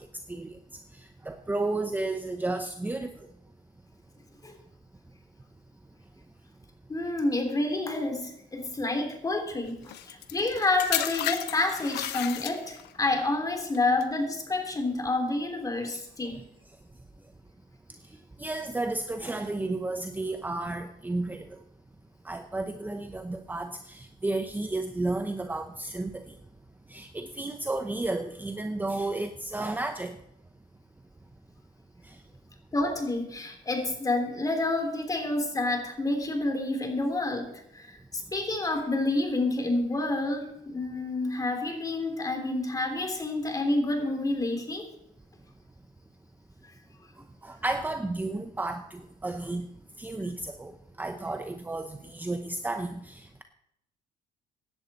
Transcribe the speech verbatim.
experience. The prose is just beautiful. Hmm, it really is. It's like poetry. Do you have a favorite passage from it? I always love the description of the university. Yes, the description of the university are incredible. I particularly love the parts where he is learning about sympathy. It feels so real, even though it's uh, magic. Totally. It's the little details that make you believe in the world. Speaking of believing in world, mm, have you been I mean have you seen any good movie lately? I got Dune Part two a week, few weeks ago. I thought it was visually stunning